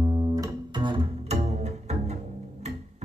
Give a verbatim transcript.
(no speech)